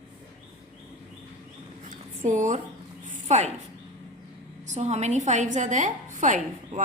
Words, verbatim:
four, five. So how many fives are there? five.